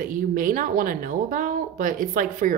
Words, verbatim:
that you may not want to know about, but it's like for your